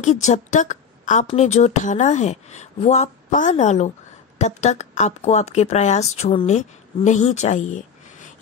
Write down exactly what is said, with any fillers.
कि जब तक आपने जो ठाना है वो आप पा ना लो तब तक आपको आपके प्रयास छोड़ने नहीं चाहिए।